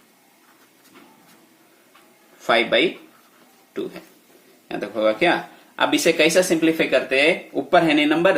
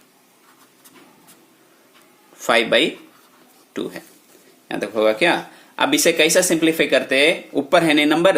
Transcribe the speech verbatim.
Five by two है। यहां तक होगा क्या? अब इसे कैसा सिंप्लीफाई करते हैं? ऊपर है नहीं नंबर,